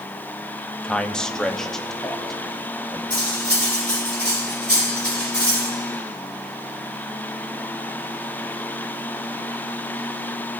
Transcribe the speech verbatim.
Time stretched taut.